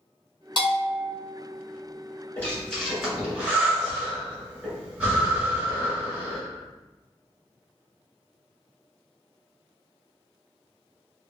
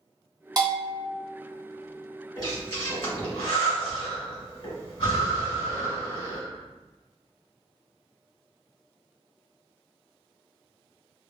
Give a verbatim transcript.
(no speech)